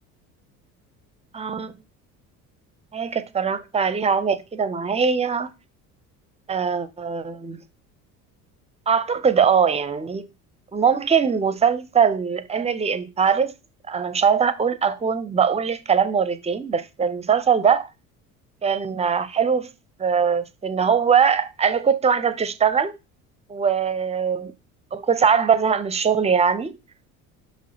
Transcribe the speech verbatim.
اه، حاجة اتفرجت عليها عملت كده معايا. آه، أعتقد اه يعني ممكن مسلسل إيميلي إن باريس. أنا مش عايزة أقول أكون بقول الكلام مرتين، بس المسلسل ده كان حلو في, في إن هو أنا كنت واحدة بتشتغل و... وكنت ساعات بزهق من الشغل يعني.